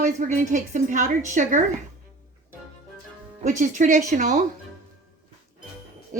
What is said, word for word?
Always, we're going to take some powdered sugar, which is traditional.